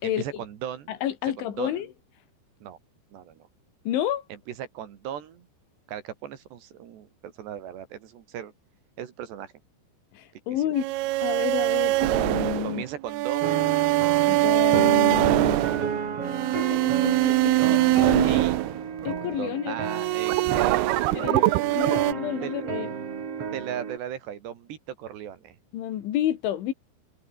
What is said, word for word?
Empieza El, con Don, Al, empieza Al con Don. Capone, No, no, no, no. ¿no? Empieza con Don. Al Capone es un, s- un persona de verdad. Este es un ser, es un personaje ficticio. Uy, a ver, a ver. Comienza con Don y Es Don. Corleone. Ah, exacto. Ya, no me acuerdo el Te, nombre, pero te la, te la dejo ahí. Don Vito Corleone. mm, Vito, Vito.